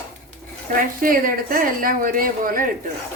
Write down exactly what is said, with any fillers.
Crush ചെയ്തെടുത്ത് എല്ലാം ഒരേപോലെ ഇട്ട് വെക്കും.